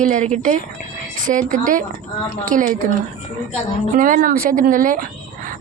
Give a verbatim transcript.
கீழே இறக்கிட்டு சேர்த்துட்டு கீழே ஏற்றணும். இந்த மாதிரி நம்ம சேர்த்துருந்தாலே